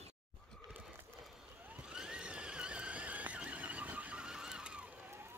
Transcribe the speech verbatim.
(no speech)